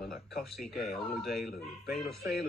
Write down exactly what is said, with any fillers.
Nakosi Gael Ludelu, Bela Felu.